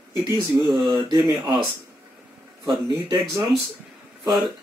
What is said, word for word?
It is, uh, they may ask for NEET exams, for